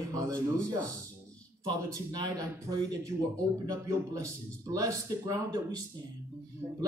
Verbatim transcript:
Hallelujah. Father, tonight I pray that you will open up your blessings. Bless the ground that we stand.